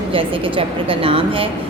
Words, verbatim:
जैसे कि चैप्टर का नाम है